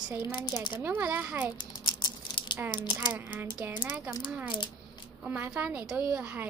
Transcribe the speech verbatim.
四蚊嘅，咁因為咧係誒太陽眼鏡咧，咁係我買翻嚟都要係